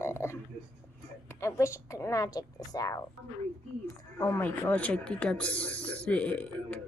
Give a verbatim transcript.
I wish I could magic this out. Oh my gosh, I think I'm sick.